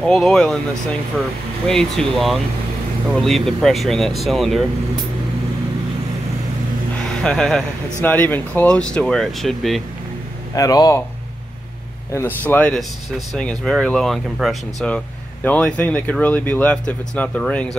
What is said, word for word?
old oil in this thing for way too long. It'll relieve the pressure in that cylinder. It's not even close to where it should be at all, in the slightest. This thing is very low on compression, so the only thing that could really be left, if it's not the rings,